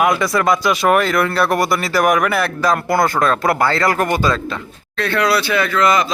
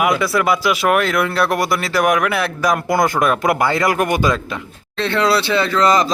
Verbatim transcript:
মাল্টেসের বাচ্চা সহ এই রোহিঙ্গা কবুতর নিতে পারবেন একদম পনেরোশো টাকা, পুরো ভাইরাল কবুতর একটা। এখানে রয়েছে একজোড়া